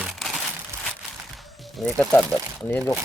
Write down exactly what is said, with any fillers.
อันนี้ก็ตัดแบบอันนี้ยก